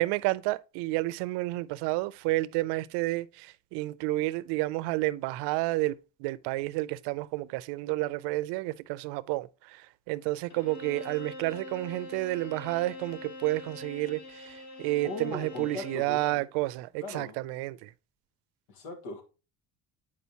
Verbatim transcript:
que me encanta, y ya lo hicimos en el pasado, fue el tema este de incluir, digamos, a la embajada del, del país del que estamos como que haciendo la referencia, en este caso Japón. Entonces, como que al mezclarse con gente de la embajada es como que puedes conseguir eh, temas Uh, de contactos, publicidad, directos. cosas. Claro, Exactamente. exacto.